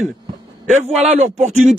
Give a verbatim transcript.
Et voilà l'opportunité.